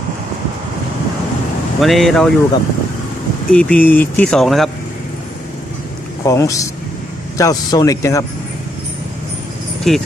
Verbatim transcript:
วันนี้เราอยู่กับ อี พี ที่สองนะครับของเจ้าโซนิกนะครับ